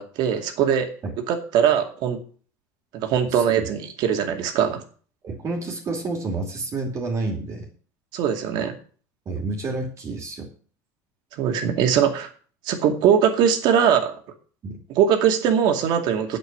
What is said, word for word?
で、そこではい。受かったら、ほん、なんか本当のやつに行けるじゃないですか。えこのテストはそもそもアセスメントがないんで、そうですよね。はい、むちゃラッキーですよ。そうですね。え、その、そこ合格したら、合格してもその後に戻っ